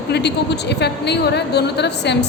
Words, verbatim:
equality को कुछ effect नहीं हो रहा है, दोनों तरफ सेम